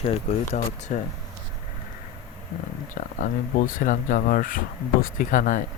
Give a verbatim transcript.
share করি, তা হচ্ছে আমি বলছিলাম যে আমার বস্তিখানায়